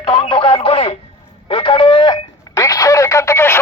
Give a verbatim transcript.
দোকানগুলি এখানে বিশ্বের এখান থেকে